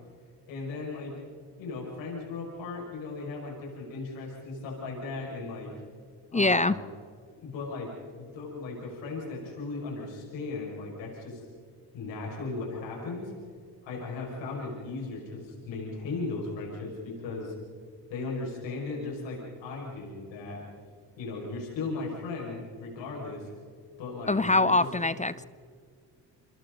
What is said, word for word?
And then like, you know, friends grow apart, you know, they have like different interests and stuff like that. And like, Yeah. um, but like the like the friends that truly understand, like that's just naturally what happens. I, I have found it easier to s- maintain those friendships because they understand it just like I do that, you know, you're still my friend regardless, but like Of how we're just often I text.